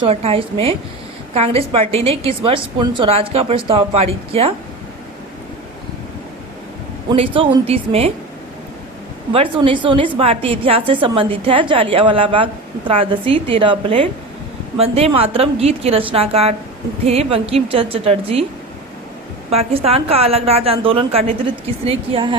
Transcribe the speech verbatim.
सौ अट्ठाईस में कांग्रेस पार्टी ने किस वर्ष पूर्ण स्वराज का प्रस्ताव पारित किया? उन्नीस सौ उनतीस में। वर्ष उन्नीस सौ उन्नीस भारतीय इतिहास से संबंधित है। जालियांवाला बाग त्रयोदशी तेरह अप्रैल। वंदे मातरम गीत के रचनाकार थे बंकिम चंद्र चटर्जी। पाकिस्तान का अलग राज्य आंदोलन का नेतृत्व किसने किया है?